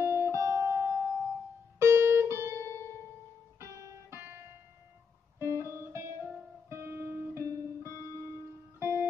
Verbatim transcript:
(no speech)